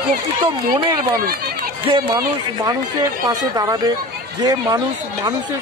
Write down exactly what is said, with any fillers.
প্রকৃত মনের মানুষ, যে মানুষ মানুষের পাশে দাঁড়াবে, যে মানুষ মানুষের